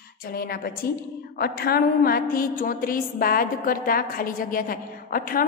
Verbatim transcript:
चलो एना पछी अठाणु मांथी चौतरीस बाद करता खाली जग्या थाय। अठाणु